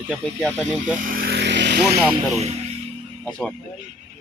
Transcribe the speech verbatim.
त्याच्यापैकी आता नेमकं कोण आमदार होईल असं वाटतं?